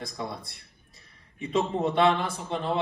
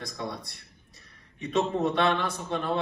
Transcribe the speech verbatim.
eskalacije. I tog mu voda nasokla na ova